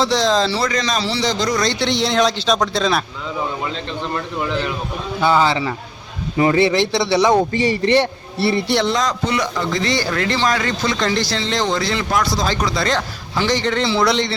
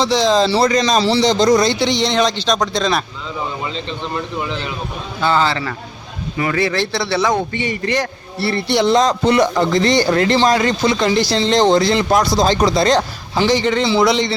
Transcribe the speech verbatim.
ನೋಡ್ರಿ ಅಣ್ಣ, ಮುಂದೆ ಬರೋ ರೈತರಿಗೆ ಏನು ಹೇಳಕ್ಕೆ ಇಷ್ಟಪಡ್ತೀರಣ್ಣ? ಒಳ್ಳೆ ಕೆಲಸ ಮಾಡಿದ್ದು ಒಳ್ಳೆ ಹೇಳ್ಬೇಕು. ಹಾಂ ಹಾಂ ಅಣ್ಣ, ನೋಡ್ರಿ ರೈತರದ್ದೆಲ್ಲ ಒಪ್ಪಿಗೆ ಐತ್ರಿ. ಈ ರೀತಿ ಎಲ್ಲ ಫುಲ್ ಅಗದಿ ರೆಡಿ ಮಾಡಿರಿ, ಫುಲ್ ಕಂಡೀಷನ್ಲೇ ಒರಿಜಿನಲ್ ಪಾರ್ಟ್ಸ್ ಅದು ಹಾಕಿ ಕೊಡ್ತಾರೆ. ಹಂಗೆ ಈ ಕಡೆ ರೀ ಮೂಡಲ್